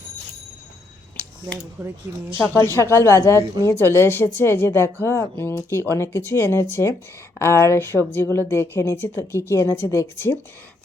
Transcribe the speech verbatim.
সকাল সকাল বাজার নিয়ে চলে এসেছে। এই যে দেখো কি অনেক কিছু এনেছে, আর সবজিগুলো দেখে নিচ্ছি তো কী কী এনেছে দেখছি।